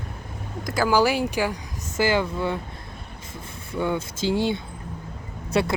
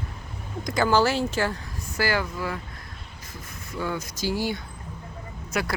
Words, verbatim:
Таке маленьке, все в, в, в тіні закрите.